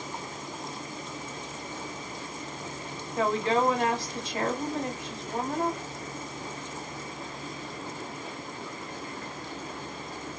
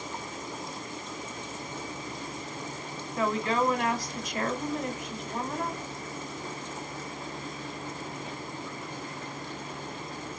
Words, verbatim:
Shall we go and ask the chairwoman if she's warm enough?